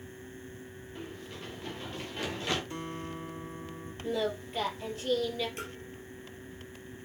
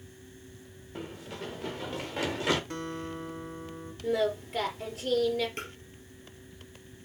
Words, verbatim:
Mocha and Gina.